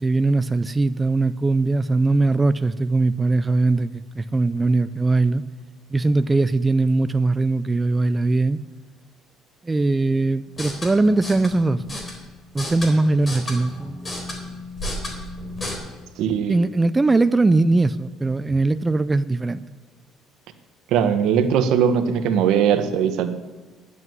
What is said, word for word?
que viene una salsita, una cumbia, o sea, no me arrocho, estoy con mi pareja, obviamente, que es con la única que bailo. Yo siento que ella sí tiene mucho más ritmo que yo y baila bien. Eh, pero probablemente sean esos dos, los centros más bailadores aquí, ¿no? En, Y en el tema de electro ni, ni eso, pero en electro creo que es diferente. claro, en el electro solo uno tiene que moverse, ahí sal-